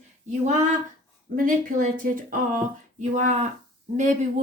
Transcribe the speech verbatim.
you are manipulated, or you are maybe